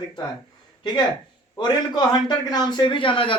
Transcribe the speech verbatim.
दिखता है, ठीक है। और इनको हंटर के नाम से भी जाना जाता है।